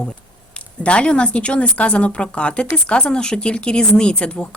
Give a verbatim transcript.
Далі у нас нічого не сказано про катети, сказано, що тільки різниця двох